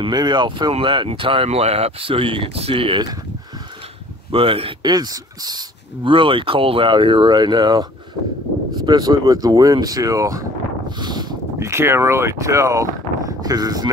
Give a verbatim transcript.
Maybe I'll film that in time lapse so you can see it. But it's really cold out here right now, especially with the wind chill. You can't really tell because it's